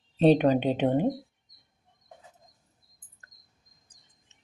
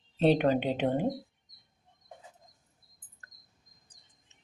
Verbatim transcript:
ఈ ట్వంటీ టూని